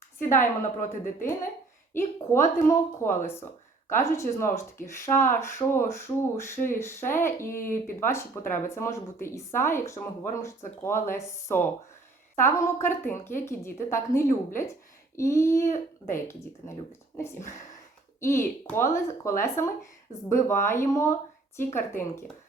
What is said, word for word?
Сідаємо напроти дитини і котимо колесо. Кажучи, знову ж таки, ша, шо, шу, ши, ше і під ваші потреби. Це може бути і са, якщо ми говоримо, що це колесо. Ставимо картинки, які діти так не люблять. І деякі діти не люблять, не всі. І колес, колесами збиваємо ці картинки.